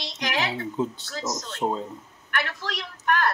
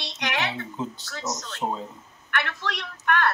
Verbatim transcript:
and good, good soil. soil. Ano po yung path?